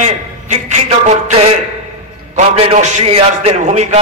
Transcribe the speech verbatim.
শিক্ষিত করতে কমরেড অশ্বিনী রাজদের ভূমিকা